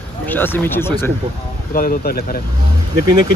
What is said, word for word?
șase mii cinci sute. Toate dotările care depinde cât